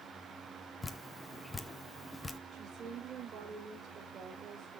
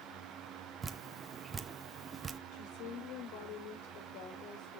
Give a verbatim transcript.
She soon grew embodiment of God as